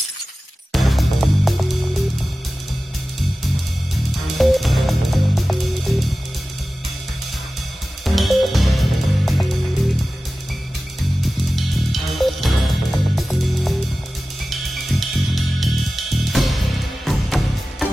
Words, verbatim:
(no speech)